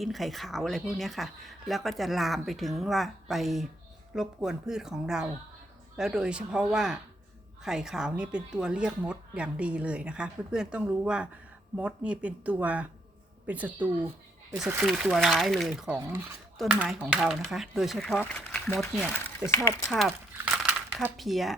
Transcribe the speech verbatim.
กินไข่ขาวอะไรพวกนี้ค่ะแล้วก็จะลามไปถึงว่าไปรบกวนพืชของเราแล้วโดยเฉพาะว่าไข่ขาวนี่เป็นตัวเรียกมดอย่างดีเลยนะคะเพื่อนๆต้องรู้ว่ามดนี่เป็นตัวเป็นศัตรูเป็นศัตรูตัวร้ายเลยของต้นไม้ของเรานะคะโดยเฉพาะมดเนี่ยจะชอบคาบคาบเพี้ย